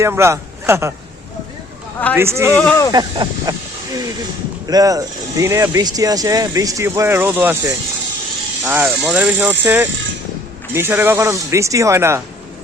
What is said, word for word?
আমরা বৃষ্টি দিনে বৃষ্টি আসে, বৃষ্টির উপরে রোদও আসে। আর মজার বিষয় হচ্ছে মিশরে কখনো বৃষ্টি হয় না,